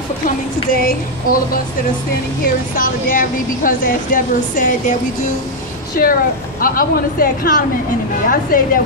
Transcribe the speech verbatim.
For coming today, all of us that are standing here in solidarity, because as Deborah said, that we do share a, I, I want to say a common enemy. I say that